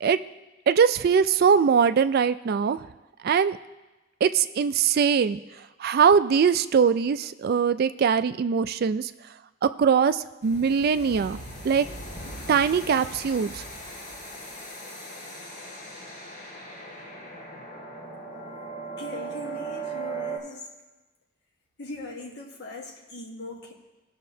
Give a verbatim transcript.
it it just feels so modern right now. And it's insane how these stories uh, they carry emotions across millennia, like tiny capsules. Can you believe it was really the first emo